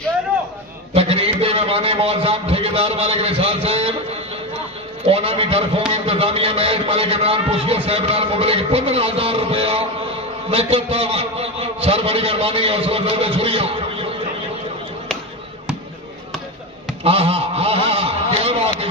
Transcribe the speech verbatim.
तकरीर देने वाले मौल साहब ठेकेदार मालिक निसार साहब उन्होंने तरफों इंतजामिया मैच मालिक इमरान पुशिया साहब नाल मुबलिक पंद्रह हजार रुपया नकद सर बड़ी मेहरबानी और सर छुरिया हाँ हाँ हाँ हाँ क्या बात है।